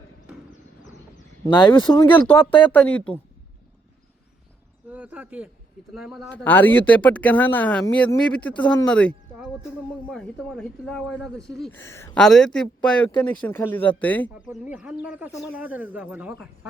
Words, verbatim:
नाही विसरून गेलतो आता येताना तू अरे येतोय पटकन हा ना मी मी बी तिथंच हाणणार आहे अरे ती पाय कनेक्शन खाली जाते मी हाणणार कसं मला आधारच गावाला